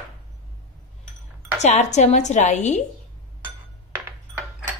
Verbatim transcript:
चार चम्मच राई,